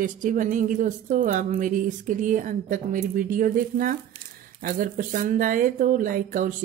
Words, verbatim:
Tasty बनेंगी दोस्तों। आप मेरी इसके लिए अंत तक मेरी वीडियो देखना। अगर पसंद आए तो लाइक और